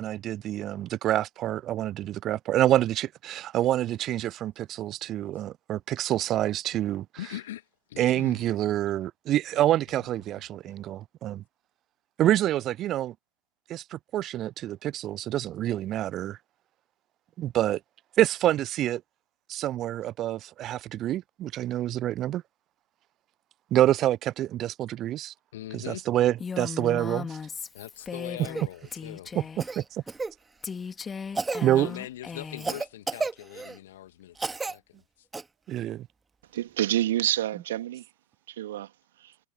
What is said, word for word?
and I did the, um, the graph part. I wanted to do the graph part, and I wanted to ch I wanted to change it from pixels to, uh, or pixel size to angular. The I wanted to calculate the actual angle. Um, originally, I was like, you know, it's proportionate to the pixels, so it doesn't really matter. But it's fun to see it somewhere above a half a degree, which I know is the right number. Notice how I kept it in decimal degrees, because Mm-hmm. that's the way Your that's the way I roll. mama's That's the way I favorite roll too. D J. D J No, L Man, there's nothing A. worse than calculating in hours, minutes, and seconds. yeah, yeah. Did, did you use uh, Gemini to uh,